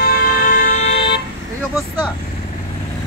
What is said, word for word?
এই অবস্থা।